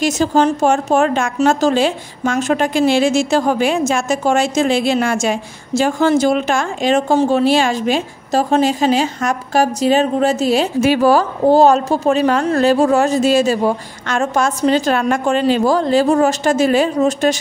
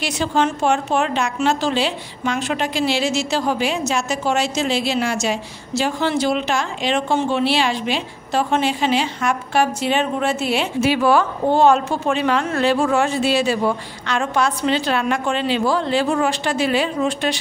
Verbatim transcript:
কিছুক্ষণ পর পর ঢাকনা তুলে মাংসটাকে নেড়ে দিতে হবে যাতে কড়াইতে লেগে না যায়। যখন ঝোলটা এরকম গনিয়ে আসবে তখন এখানে হাফ কাপ জিরার গুঁড়া দিয়ে দিব ও অল্প পরিমাণ লেবুর রস দিয়ে দেব। আরও পাঁচ মিনিট রান্না করে নেব। লেবুর রসটা দিলে রোস্টের